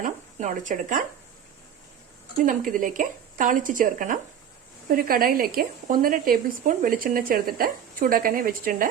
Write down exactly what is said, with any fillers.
ഉടച്ചെടുക്കാൻ. ഇനി നമുക്കിതിലേക്ക് താളിച്ച് ചേർക്കണം. ഒരു കടായിലേക്ക് ഒന്നര ടേബിൾ സ്പൂൺ വെളിച്ചെണ്ണ ചേർത്തിട്ട് ചൂടാക്കാനായി വെച്ചിട്ടുണ്ട്.